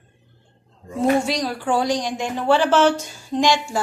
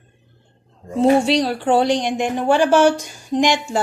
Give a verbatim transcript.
moving or crawling. And then what about net, love?